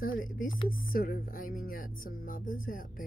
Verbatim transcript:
So this is sort of aiming at some mothers out there.